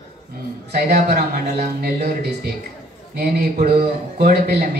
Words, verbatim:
సైదాపురం మండలం, నెల్లూరు డిస్టిక్. నేను ఇప్పుడు కోడిపిల్ల